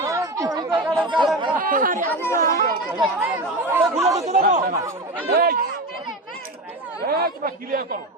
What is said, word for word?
Clear করো।